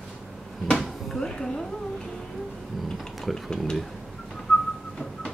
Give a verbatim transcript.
Good girl. Mm, quite fun day.